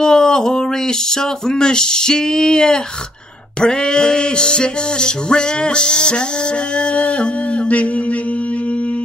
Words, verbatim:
glory of Mashiach, praises resounding.